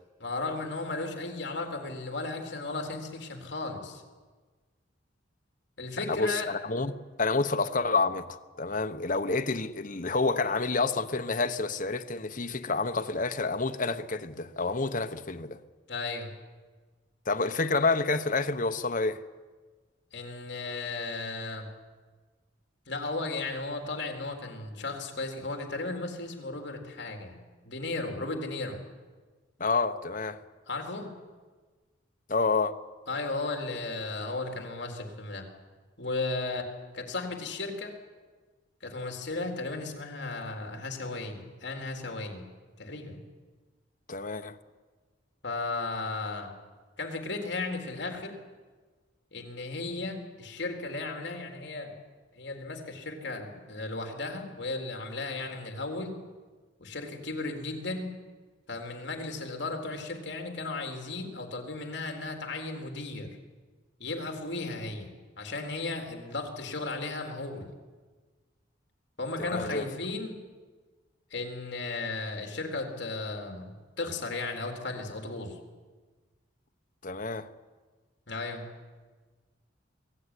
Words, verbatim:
رغم ان هو ملوش اي علاقه بال ولا اكشن ولا ساينس فيكشن خالص. الفكره بص انا اموت انا اموت في الافكار العميقه، تمام. لو لقيت اللي هو كان عامل لي اصلا فيلم هلس بس عرفت ان في فكره عميقه في الاخر، اموت انا في الكاتب ده او اموت انا في الفيلم ده. ايوه. طب الفكره بقى اللي كانت في الاخر بيوصلها ايه؟ ان لا هو يعني هو طالع ان هو كان شخص كويس. هو كان تقريبا ممثل اسمه روبرت حاجه دينيرو، روبرت دينيرو. اه تمام. عارفه؟ اه اه ايوه هو اللي هو اللي كان ممثل في الفيلم ده. وكانت صاحبة الشركة كانت ممثلة تقريبا اسمها هاساواي، آن هاساواي تقريبا. تمام. ف كان فكرتها يعني في الآخر إن هي الشركة اللي هي عاملاها، يعني هي هي اللي ماسكة الشركة لوحدها وهي اللي عاملاها يعني من الأول، والشركة كبرت جدا. فمن مجلس الإدارة بتوع الشركة يعني كانوا عايزين أو طالبين منها إنها تعين مدير يبقى فوقيها هي، عشان هي ضغط الشغل عليها مهول. فهم كانوا خايفين إن الشركة تخسر يعني أو تفلس أو تبوظ. تمام. أيوه.